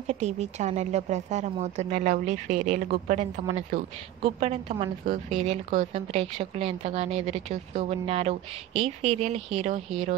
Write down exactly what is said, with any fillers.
TV ఛానల్లో ప్రసారమవుతున్న lovely serial Guppedantha మనసు గుప్పెడంత మనసు సీరియల్ కోసం ప్రేక్షకులు ఎంతగానో ఎదురు చూస్తూ ఉన్నారు. ఈ సీరియల్ హీరో హీరో